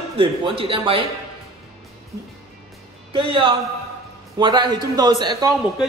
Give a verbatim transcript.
điểm của anh chị em bé. Cái uh, ngoài ra thì chúng tôi sẽ có một cái